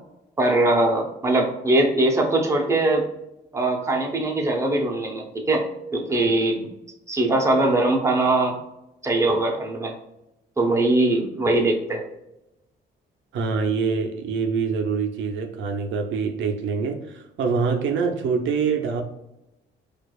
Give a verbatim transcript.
पर अ, मतलब ये ये सब तो छोड़ के अ, खाने पीने की जगह भी ढूंढ लेंगे, ठीक है, क्योंकि सीधा साधा गर्म खाना चाहिए होगा ठंड में, तो वही वही देखते हैं। हाँ, ये ये भी ज़रूरी चीज़ है, खाने का भी देख लेंगे। और वहाँ के ना छोटे ढाब